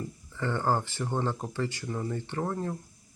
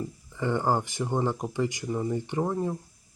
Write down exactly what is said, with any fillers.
А, всього накопичено нейтронів.